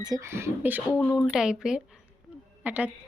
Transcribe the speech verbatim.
যে বেশ উল উল টাইপের একটা